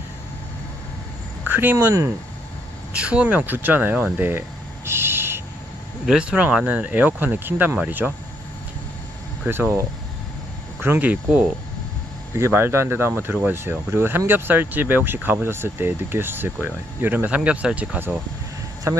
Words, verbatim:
크림은 추우면 굳잖아요. 근데 쉬, 레스토랑 안은 에어컨을 킨단 말이죠. 그래서 그런 게 있고, 이게 말도 안 되다 한번 들어봐 주세요. 그리고 삼겹살집에 혹시 가보셨을 때 느끼셨을 거예요. 여름에 삼겹살집 가서 삼겹